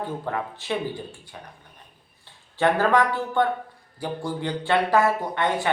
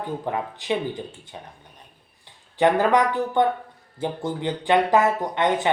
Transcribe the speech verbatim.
के ऊपर आप छः मीटर की छलांग लगाइए। चंद्रमा के ऊपर जब कोई व्यक्ति चलता है तो ऐसा